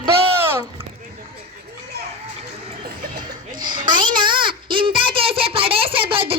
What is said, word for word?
అయినా ఇంత చేసే పడేసే బదులు